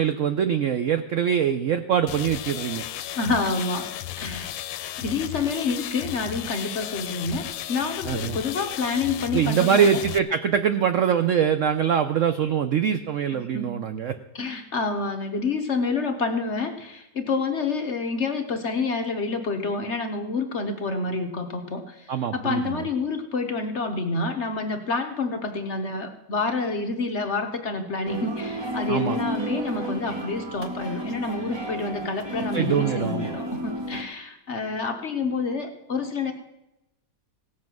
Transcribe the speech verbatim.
கோயிலுக்கு வந்து நீங்க ஏற்கனவே ஏற்பாடு பண்ணி வச்சிடுறீங்க. ஆமா. திடீர் சமையலும் இருக்கு. நான் அதையும் கண்டிப்பா சொல்றேங்க. நாங்க பொதுவா பிளானிங் பண்ணி இந்த மாதிரி பண்ணுவோம். வச்சுட்டு டக்கு டக்குன்னு பண்றத வந்து நாங்கலாம் அப்படிதான் சொல்லுவோம். திடீர் சமையல் அப்படின்னுவோம் நாங்க. ஆமாங்க. திடீர் சமையலும் நான் பண்ணுவேன். இப்போ வந்து அஹ், எங்கேயாவது இப்போ சனி, ஞாயிறுல வெளியில போயிட்டோம். ஏன்னா நாங்க ஊருக்கு வந்து போற மாரி இருக்கும் அப்பப்போ. ஆமா அப்ப அந்த புரியுதுங்க. மாரி ஊருக்கு போயிட்டு வந்துட்டோம் அப்படின்னா, நம்ம அந்த பிளான் பண்றோம் பார்த்தீங்களா? அந்த வார இறுதியில வாரத்துக்கான பிளானிங் அது ஆமா. எல்லாமே நமக்கு வந்து அப்படியே ஸ்டாப் ஆயிடும். ஏன்னா நம்ம ஊருக்கு போயிட்டு வந்த கலப்புல நம்ம அப்படியே எதுவுமே செய்ய டவுன் ஆயிடும். ஆமா. மாட்டோம். அ அப்படிங்கும்போது ஒரு சில